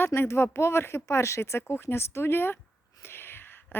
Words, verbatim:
Два поверхи. Перший – це кухня-студія.